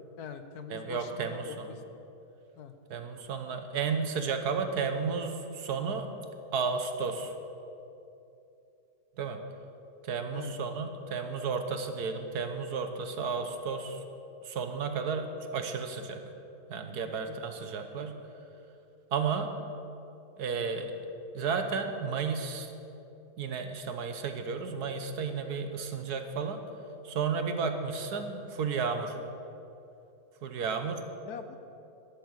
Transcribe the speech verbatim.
Yani Temmuz Tem yok Temmuz sonu. Ha. Temmuz sonuna en sıcak hava Temmuz sonu Ağustos. Değil mi? Temmuz evet. sonu, Temmuz ortası diyelim. Temmuz ortası Ağustos sonuna kadar aşırı sıcak. Yani geberten sıcaklar. Ama e, zaten Mayıs yine işte Mayıs'a giriyoruz. Mayıs'ta yine bir ısınacak falan. Sonra bir bakmışsın full yağmur. Full yağmur. Ya